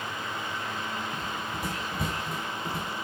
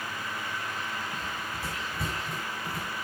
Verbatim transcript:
(no speech)